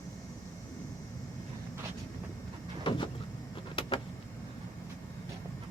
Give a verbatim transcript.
(no speech)